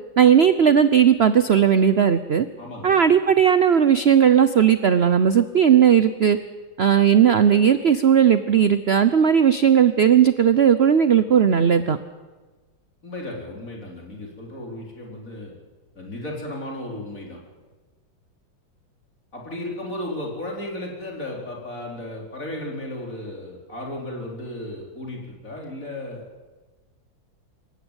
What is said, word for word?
நான் இணையத்தில தான் தேடி பார்த்து சொல்ல வேண்டியதா இருக்கு. ஆனா, ஆமாங்க. அடிப்படையான ஒரு விஷயங்கள்லாம் சொல்லி தரலாம். நம்ம சுத்தி என்ன இருக்கு? அ என்ன அந்த இயற்கை சூழல் எப்படி இருக்கு? அந்த மாரி விஷயங்கள் தெரிஞ்சுக்கிறது குழந்தைகளுக்கு ஒரு நல்லது தான். உண்மைதாங்க, உண்மைதாங்க. நீங்க சொல்ற ஒரு விஷயம் வந்து அ நிதர்சனமான ஒரு உண்மைதான். அப்படி இருக்கும்போது உங்க குழந்தைங்களுக்கு அந்த ப ப அந்த பறவைகள் மேல ஒரு ஆர்வங்கள் வந்து கூடிட்டு இருக்கா? இல்ல